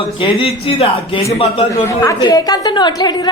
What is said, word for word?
KG ఇచ్చిరా KG మొత్తం నోట్లు